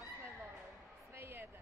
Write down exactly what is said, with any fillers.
Sve vole, sve jede.